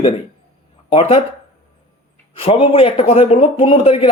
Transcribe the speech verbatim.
নেই। অর্থাৎ সর্বোপরি একটা কথাই বলবো, পনেরো তারিখের